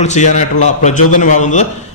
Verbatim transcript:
ചെയ്യാനായിട്ടുള്ള പ്രചോദനമാകുന്നത്.